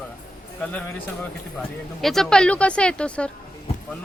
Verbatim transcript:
Colour variation बघा किती भारी एकदम. याचा पल्लू कसा येतो सर?